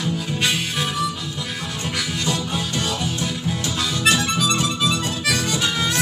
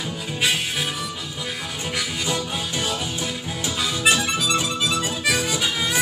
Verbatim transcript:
(no speech)